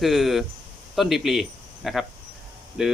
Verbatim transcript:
คือต้นดีปลีนะครับ